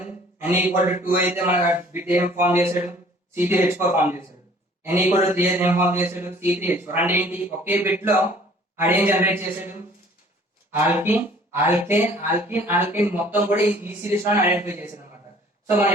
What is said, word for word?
n equal to two అయితే మనకు bit ఏం ఫామ్ చేశాడు, C three H four form చేశాడు. n ఈక్వల్ టు త్రీ అయితే ఏం ఫామ్ చేశాడు, సి త్రీ హెచ్ ఫోర్. అంటే ఏంటి, ఒకే బిట్ లో ఆడేం జనరేట్ చేశాడు, ఆల్కిన్ ఆల్కేన్ ఆల్కిన్ ఆల్కేన్ మొత్తం కూడా ఈ సిరీస్ లో ఐడెంటిఫై చేశాడు అనమాట. సో మనం